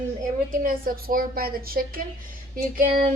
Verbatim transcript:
everything is absorbed by the chicken. You can